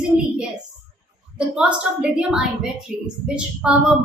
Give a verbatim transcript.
Yes, the cost of lithium-ion batteries, which power